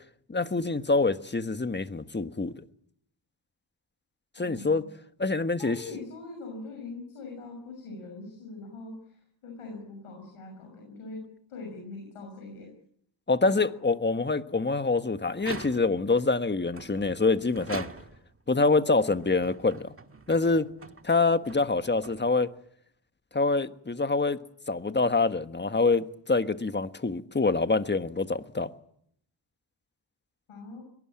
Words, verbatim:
那附近周围其实是没什么住户的，所以你说，而且那边其实但是你说那种就已经醉到不省人事，然后就开始胡搞瞎搞，可能就会对邻里造成一点。哦，但是我我们会我们会 hold 住它，因为其实我们都是在那个园区内，所以基本上不太会造成别人的困扰。但是它比较好笑的是，它会它会比如说它会找不到他人，然后它会在一个地方吐吐了老半天，我们都找不到。啊，